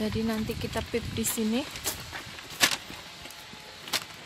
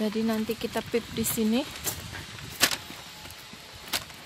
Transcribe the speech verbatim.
Jadi nanti kita pick di sini.